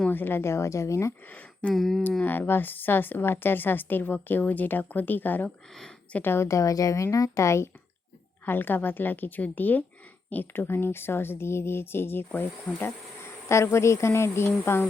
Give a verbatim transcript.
মশলা দেওয়া যাবে না, আর বাচ্চার স্বাস্থ্যের পক্ষেও যেটা ক্ষতিকারক সেটাও দেওয়া যাবে না। তাই হালকা পাতলা কিছু দিয়ে একটুখানি সস দিয়ে দিয়েছি যে কয়েক ফোঁটা। তারপরে এখানে ডিম পাউরুটি